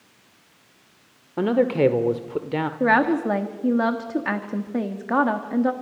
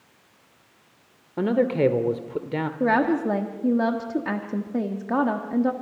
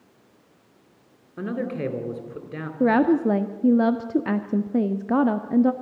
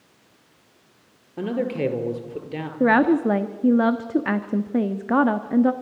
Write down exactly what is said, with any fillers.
Another cable was put down. Throughout his life, he loved to act in plays, got up and up.